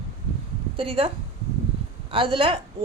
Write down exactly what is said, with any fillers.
தெரியுதா? அதில்